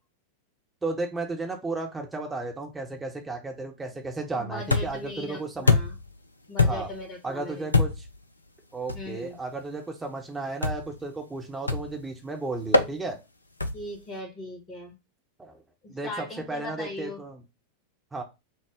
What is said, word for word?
तो देख, मैं तुझे ना पूरा खर्चा बता देता हूँ, कैसे कैसे क्या क्या तेरे को कैसे कैसे जाना है, ठीक है? बजट अगर तेरे को नहीं कुछ समझ, रखना, बजट हाँ, में रखना अगर तुझे मेरे को। कुछ, ओके, हम्म। अगर तुझे कुछ समझना है ना या कुछ तेरे को पूछना हो तो मुझे बीच में बोल दियो, ठीक है? ठीक है ठीक है। देख, सबसे स्टार्टिंग से पहले ना देख तेरे बताइयो। को, हाँ,